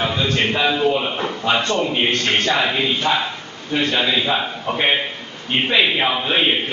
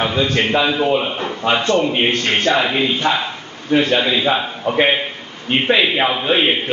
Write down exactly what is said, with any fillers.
讲的简单多了啊，重点写下来给你看，就写下来给你看 ，OK， 你背表格也可以。